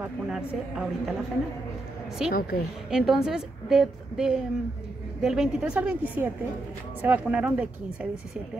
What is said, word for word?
vacunarse ahorita la FENADE, ¿sí? Okay. Entonces, de, de, del veintitrés al veintisiete se vacunaron de quince a diecisiete